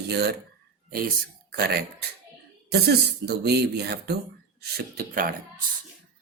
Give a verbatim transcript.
here is correct. This is the way we have to ship the products.